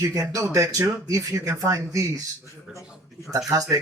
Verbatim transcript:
You can do that too if you can find these that has the